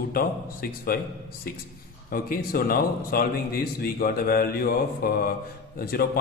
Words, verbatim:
root of six five six. Okay, so now solving this, we got the value of uh, zero point